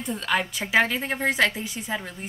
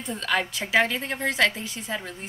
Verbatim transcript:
I've checked out anything of hers. I think she's had released